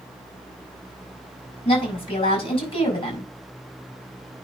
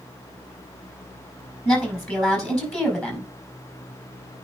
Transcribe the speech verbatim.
Nothing must be allowed to interfere with them.